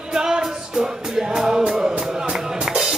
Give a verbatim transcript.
God struck the hour.